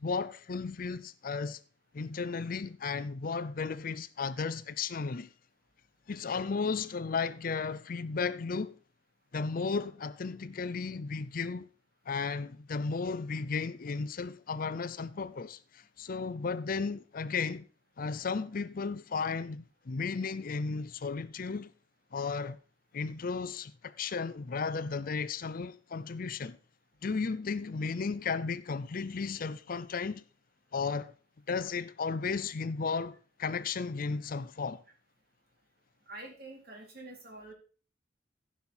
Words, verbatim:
what fulfills us internally and what benefits others externally. It's almost like a feedback loop. The more authentically we give, and the more we gain in self awareness and purpose. So, but then again, uh, some people find meaning in solitude or introspection rather than the external contribution. Do you think meaning can be completely self contained, or does it always involve connection in some form? I think connection is all